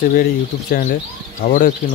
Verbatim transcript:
বেরি YouTube চ্যানেলে আবারও একটি